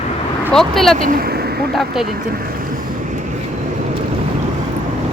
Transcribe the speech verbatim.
ಹೋಗ್ತಿಲ್ಲ ತಿನ್ನು, ಊಟ ಆಗ್ತಾಯಿದ್ದೀನಿ ತಿನ್ನು.